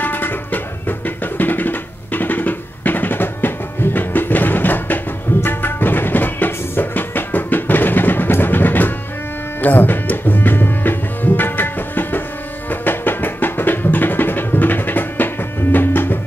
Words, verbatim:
Nah.